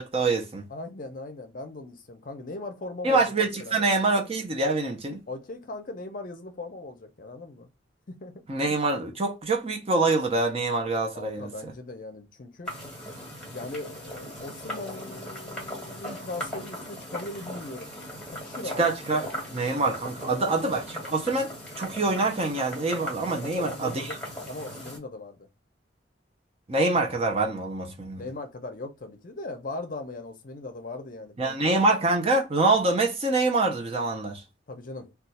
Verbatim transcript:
daha yesin. Aynen aynen. Ben de onu istiyorum. Kanka Neymar formam Bir maç olacak bile çıksa mesela. Neymar okeydir ya benim için. Okey kanka, Neymar yazılı formam olacak yani, anladın mı? Neymar çok çok büyük bir olay olur ya Neymar Galatasaray'a Kanka gelse. bence de yani, çünkü yani Osimhen'in transferi üstüne çıkarıyor mu bilmiyorum. Şu Çıkar an çıkar Neymar kanka. Adı adı bak. Osimhen çok iyi oynarken geldi eyvallah ama Neymar adı ama Osimhen'in adı vardı. Neymar kadar var mı oğlum Osimhen'in? Neymar kadar yok tabii ki de vardı ama yani Osimhen'in adı vardı yani. Yani Neymar kanka Ronaldo, Messi, Neymar'dı bir zamanlar. Tabii canım.